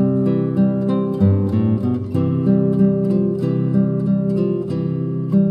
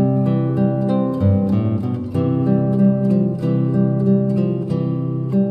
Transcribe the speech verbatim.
(no speech)